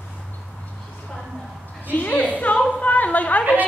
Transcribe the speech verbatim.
She's fun though. She is so fun. Like I